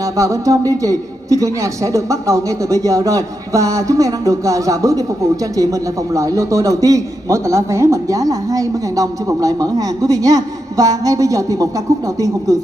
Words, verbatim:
Vào bên trong đi anh chị, chương trình nhạc sẽ được bắt đầu ngay từ bây giờ rồi. Và chúng em đang được uh, rà bước để phục vụ cho anh chị mình là vòng loại lô tô đầu tiên. Mỗi tờ lá vé mệnh giá là hai mươi ngàn đồng cho vòng loại mở hàng quý vị nha. Và ngay bây giờ thì một ca khúc đầu tiên Hùng Cường